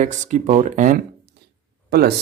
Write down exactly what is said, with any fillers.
x की power N plus